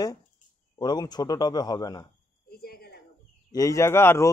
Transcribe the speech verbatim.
ওরকম ছোট টবে হবে না, এই জায়গা আর রোদ